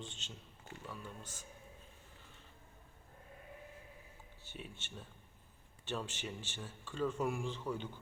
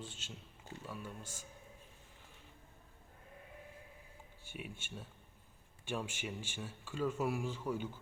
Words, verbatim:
için kullandığımız şeyin içine, cam şişenin içine kloroformumuzu koyduk.